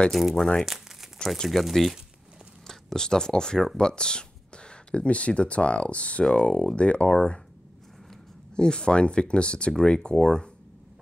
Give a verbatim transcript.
when I try to get the the stuff off here, but let me see the tiles. So they are a fine thickness. It's a gray core.